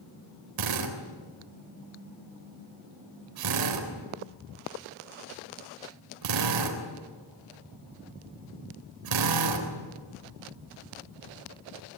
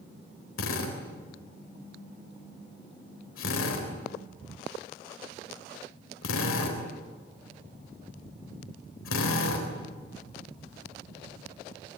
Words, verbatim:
(no speech)